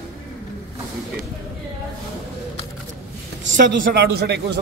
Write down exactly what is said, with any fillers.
सदुसष्ट अडुसष्ट एकोणसत्तर